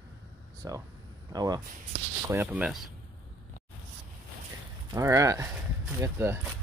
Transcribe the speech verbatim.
So, oh well, clean up a mess. All right, we got the